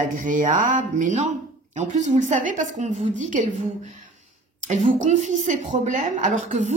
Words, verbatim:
agréable, mais non. Et en plus, vous le savez parce qu'on vous dit qu'elle vous, elle vous confie ses problèmes alors que vous